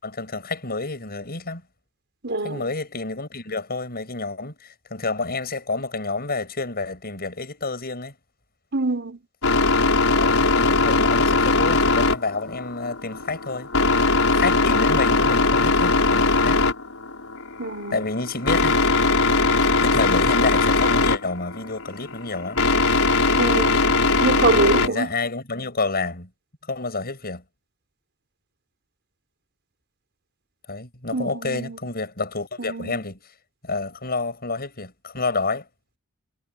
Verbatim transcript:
Còn thường thường khách mới thì thường thường ít lắm. Khách Vâng. mới thì tìm thì cũng tìm được thôi. Mấy cái nhóm thường thường bọn em sẽ có một cái nhóm về chuyên về tìm việc editor riêng ấy. Ừ. Đấy, mấy cái hội nhóm ở trên Facebook ấy, thì bọn em vào bọn em ờ, tìm khách thôi. Khách tìm đến mình thì mình không nhất thiết phải tìm đến khách. Ừ. Tại vì như chị biết ấy, cái thời buổi hiện đại truyền thông nhiều mà video clip nó nhiều lắm. Ừ. Nhu cầu đúng Thành ra quá. ai cũng có nhu cầu làm, không bao giờ hết việc. Đấy, nó Ừ. cũng ok nhé. Công việc đặc thù công việc của Ừ. em thì ờ, không lo không lo hết việc, không lo đói.